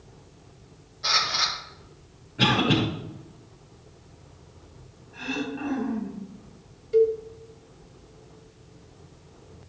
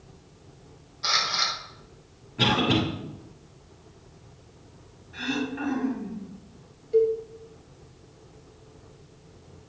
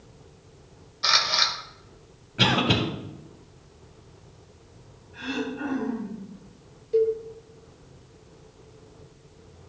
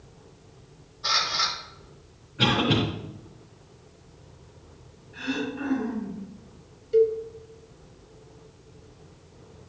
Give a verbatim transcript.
(no speech)